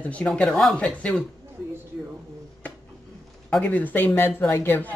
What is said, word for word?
if she don't get her arm fixed soon. Please do. I'll give you the same meds that I give